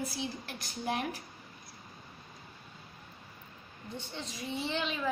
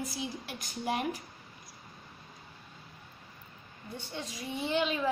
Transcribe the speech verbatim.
see its length. This is really very